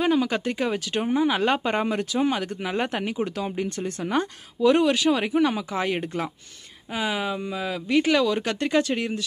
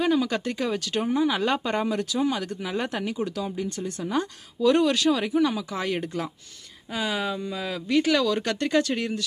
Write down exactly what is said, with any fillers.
இப்போ நம்ம கத்திரிக்காய் வச்சிட்டோம்னா நல்லா பராமரிச்சோம், அதுக்கு நல்லா தண்ணி கொடுத்தோம் அப்படின்னு சொல்லி சொன்னால் ஒரு வருஷம் வரைக்கும் நம்ம காய் எடுக்கலாம். வீட்டில் ஒரு கத்திரிக்காய் செடி இருந்துச்சு